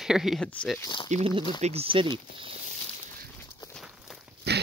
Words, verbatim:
experience it, even in the big city.